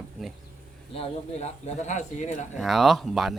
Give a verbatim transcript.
นี่แล้วยกนี่ละเหลือแต่ท่าสีนี่ละเอาบาน